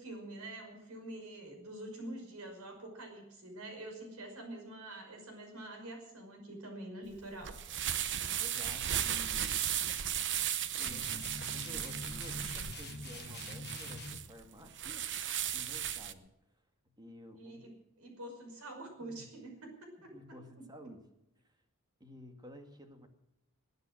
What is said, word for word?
filme, né? Um filme dos últimos dias, o Apocalipse, né? Eu senti essa mesma, essa mesma reação aqui também no litoral. Exato. E eu achei que era uma búsqueda de farmácia e mercado. E, o... e, e posto de saúde. E posto de saúde. E quando a gente ia no